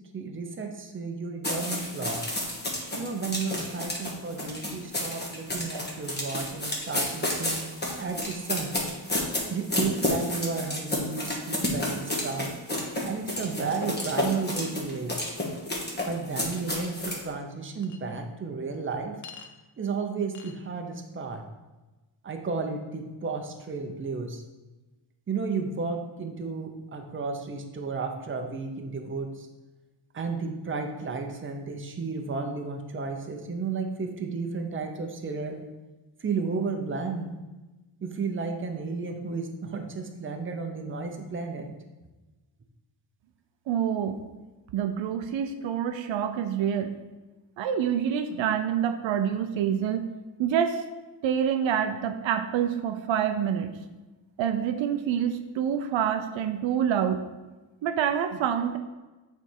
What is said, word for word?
resets your return clock. You know, when you are typing for daily, stop looking at your watch and start looking at the sun. You think that you are having a bright star, and it's a very primal way to live. But then you know to transition back to real life is always the hardest part. I call it the post trail blues. You know, you walk into a grocery store after a week in the woods, and the bright lights and the sheer volume of choices, you know, like fifty different types of cereal, feel overwhelming. You feel like an alien who is not just landed on the noisy planet. Oh, the grocery store shock is real. I usually stand in the produce aisle just staring at the apples for five minutes. Everything feels too fast and too loud. But I have found